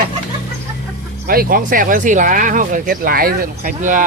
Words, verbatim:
ไอ้ของแซ่บไว้สิหลาเขาก็เก็ดหลายใครเพื่อ